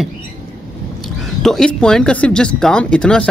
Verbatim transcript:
तो इस पॉइंट का सिर्फ जस्ट काम इतना